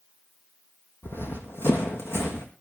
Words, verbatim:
(no speech)